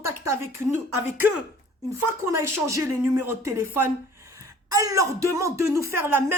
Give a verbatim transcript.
contact avec nous, avec eux, une fois qu'on a échangé les numéros de téléphone, elle leur demande de nous faire la même